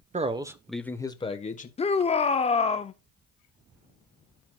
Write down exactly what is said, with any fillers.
Charles, leaving his baggage. Hoo-ah!